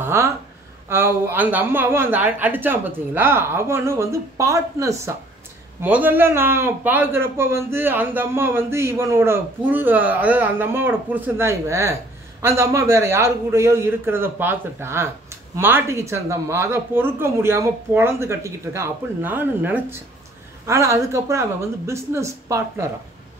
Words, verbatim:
அந்த அம்மாவும் அந்த அடித்தான் பார்த்தீங்களா, அவனும் வந்து பார்ட்னர்ஸா. முதல்ல நான் பார்க்குறப்ப வந்து அந்த அம்மா வந்து இவனோட புரு அதாவது அந்த அம்மாவோட புருஷன் தான் இவன். அந்த அம்மா வேற யாரு கூடயோ இருக்கிறத பார்த்துட்டான், மாட்டிக்கிச்சு அந்த அம்மா, அதை பொறுக்க முடியாமல் பொழந்து கட்டிக்கிட்டு இருக்கான் அப்படின்னு நான் நினச்சேன். ஆனால் அதுக்கப்புறம் அவன் வந்து பிஸ்னஸ் பார்ட்னராக